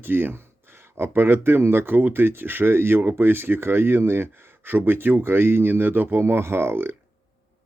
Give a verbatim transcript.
ті. А перед тим накрутить ще європейські країни, щоб ті Україні не допомагали.